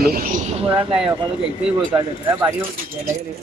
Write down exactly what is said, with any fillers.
আমরা নাই ওখানে যাইতেই বই কাজ বাড়ি হচ্ছে